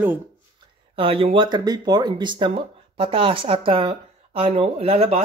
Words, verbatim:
loob. Uh, yung water vapor, imbis na pataas at uh, ano, lalabas,